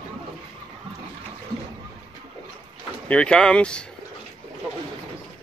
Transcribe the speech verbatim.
Here he comes.